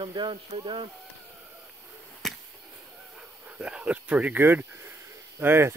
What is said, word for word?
Come down, straight down. That was pretty good. I